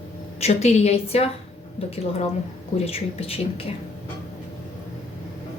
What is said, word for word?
чотири яйця до кілограму курячої печінки.